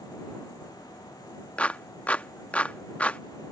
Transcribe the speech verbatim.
(no speech)